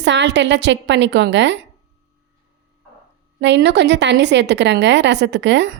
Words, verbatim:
Salt எல்லாம் check பண்ணிக்கோங்க. நான் இன்னும் கொஞ்சம் தண்ணி சேர்த்துக்கிறேங்க ரசத்துக்கு.